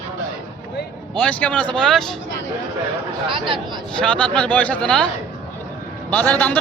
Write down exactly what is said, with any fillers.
বয়স কেমন আছে? বয়স সাত আট মাস বয়স আছে না? বাজারে দাম